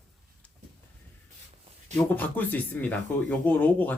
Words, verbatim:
요거 바꿀 수 있습니다. 그 요거 로고 같은